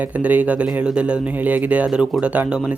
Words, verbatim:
ಯಾಕಂದರೆ ಈಗಾಗಲೇ ಹೇಳುವುದೆಲ್ಲವನ್ನು ಹೇಳಿಯಾಗಿದೆ. ಆದರೂ ಕೂಡ ತಾಂಡವ ಮನೆ